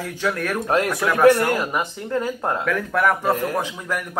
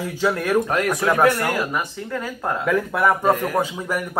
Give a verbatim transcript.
Rio de Janeiro, Aí, eu sou de Belém, eu nasci em Belém do Pará. Belém do Pará, prof, é. eu gosto muito de Belém do Pará.